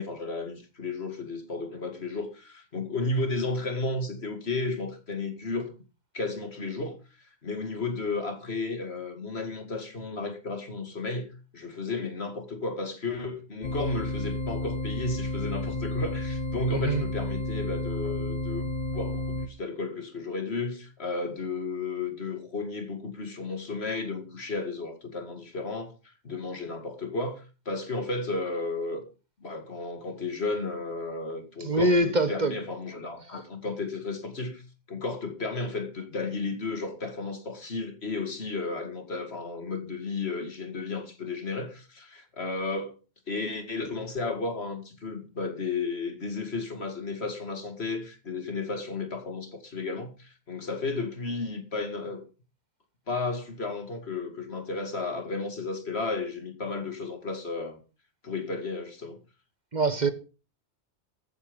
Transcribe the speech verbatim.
Enfin, j'allais à la musique tous les jours, je faisais des sports de combat tous les jours. Donc, au niveau des entraînements, c'était OK. Je m'entraînais dur quasiment tous les jours. Mais au niveau de, après, euh, mon alimentation, ma récupération, mon sommeil, je faisais mais n'importe quoi parce que mon corps me le faisait pas encore payer si je faisais n'importe quoi. Donc, en fait, je me permettais bah, de, de boire beaucoup plus d'alcool que ce que j'aurais dû, euh, de, de rogner beaucoup plus sur mon sommeil, de me coucher à des horaires totalement différents, de manger n'importe quoi. Parce que, en fait, euh, bah, quand, quand tu es jeune, euh, ton corps Oui, te t'as, t'as- permet, enfin, bon, jeune, alors, quand, quand tu étais très sportif, ton corps te permet en fait de- d'allier les deux, genre performance sportive et aussi euh, alimenta- enfin, mode de vie, euh, hygiène de vie un petit peu dégénéré. Euh, et, et là, je commençais à avoir un petit peu bah, des, des effets sur ma, néfastes sur ma santé, des effets néfastes sur mes performances sportives également. Donc ça fait depuis pas, une- euh, pas super longtemps que, que je m'intéresse à, à vraiment ces aspects-là et j'ai mis pas mal de choses en place euh, pour y pallier euh, justement. Ouais, c'est